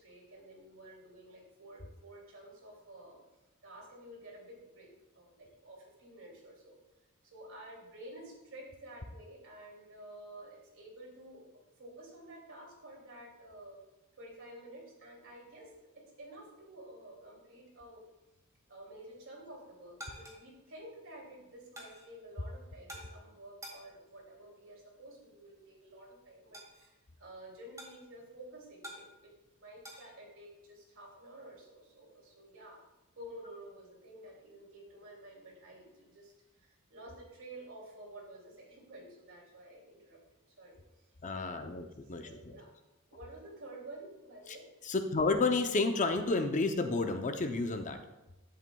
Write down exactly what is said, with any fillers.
break, and then you are doing like four four chunks of uh, task, and you will get a big break, uh, like of fifteen minutes or so. So our brain is tricked that way, and uh, it's able to focus on that task for that uh, twenty-five minutes, and I guess it's enough to uh, complete a, a major chunk of the work, because we think that it, this might take a lot of time. Some work or whatever we are supposed to do will take a lot of time, but uh, generally, if you're focusing, it, it might ta- uh, take just half an hour or so. So, so yeah, Pomodoro was the thing that even came to my mind, but I ju- just lost the trail of uh, what was the second point, so that's why I interrupted. Sorry. Uh, no issues, no issues, no Yeah. issues. What was the third one, by the way? So third one is saying trying to embrace the boredom. What's your views on that?